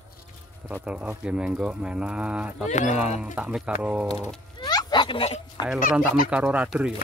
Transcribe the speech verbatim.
Throttle off game menggo menak, tapi memang tak mik karo aileron tak mik karo rudder ya.